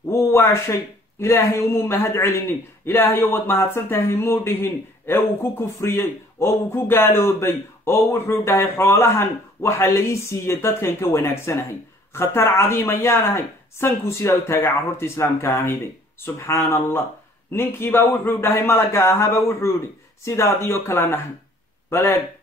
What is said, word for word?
waa shay ilaahay umuu mahad celinin ilaahay wad mahadsantahay muudhihin ee uu ku kufriyay oo uu ku gaaloobay oo wuxuu dhahay xoolahan waxa la ii siiyay dadkan ka wanaagsanahay khatar cadiim ayaanahay sanku sida u taaga carruurta islaamka ahayday subhanallah ninkiiba wuxuu dhahay malaga ahaba wuxuu yiri sidaad iyo kala nahay baleeg